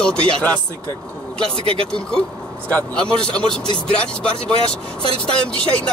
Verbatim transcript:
To ty, jak? Klasykę, kurwa. Klasykę gatunku? Zgadnij. A możesz, a możesz mi coś zdradzić bardziej, bo ja stary czytałem dzisiaj na